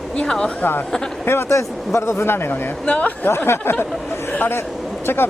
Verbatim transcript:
Michał. Tak. Chyba to jest bardzo znane, no nie? No. Ale ciekawe,